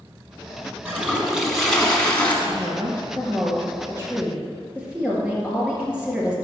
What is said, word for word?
The room, the moat, the tree, the field may all be considered as